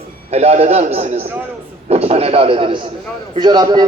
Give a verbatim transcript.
Helal eder misiniz? Lütfen helal ediniz. Yüce Rabbim